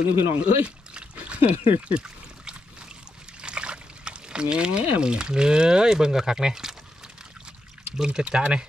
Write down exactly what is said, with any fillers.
นี่พี่น้องเอ้ยแง่มึงเลยเบิ่งกระคักเนี่ยเบิ่งจัดจ้าเนี่ย